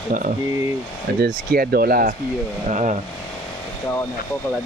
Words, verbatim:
rezeki, ada rezeki ada lah. Rezeki, uh-huh. Kau nak apa kalau